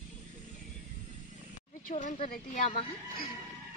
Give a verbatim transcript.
Curang tuh dari Yamaha.